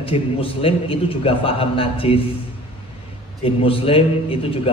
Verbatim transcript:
Jin muslim itu juga paham najis. Jin muslim itu juga